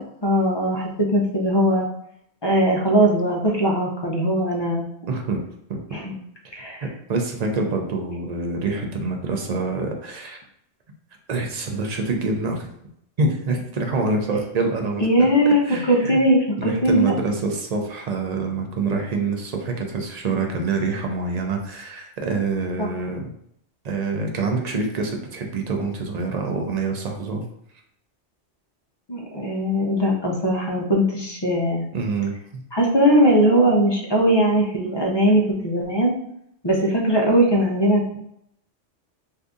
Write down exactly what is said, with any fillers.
آه، آه، حسيت نفسي اللي هو آه خلاص بقى طفل عاقل اللي هو أنا. لسه فاكر برضو ريحة المدرسة، ريحة سندوتشات الجبنة. ريحة وأنا صغير، يلا أنا وأنت. ياه، فكرتني ريحة فكرتني لا. المدرسة الصبح، آه، لما كنا رايحين الصبح كانت تحس الشوارع كان لها ريحة معينة. صح. آه، آه، كان عندك شريط كاسيت بتحبيه طبعا وأنت صغيرة، أو أغنية لسه حافظاها؟ آه لا بصراحة ما كنتش آه، أمم. حاسة إن أنا من اللي هو مش قوي يعني في الأغاني كنت زمان. بس فاكرة قوي كان عندنا